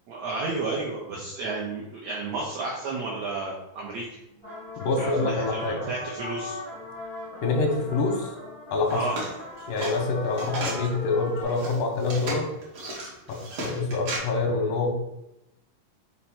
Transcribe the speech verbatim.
أيوه، أيوه، بس يعني يعني مصر أحسن والّا أمريكا؟ بُص ك في أقول لك ناحية على ال من حاجة، ناحية الفلوس؟ من ناحية الفلوس على حسب، آه. يعني مثلًا أنت لو هتروح أمريكا تقبض تلات، أربعة آلاف دولار هتصرف فلوس هتتغيّر منهم.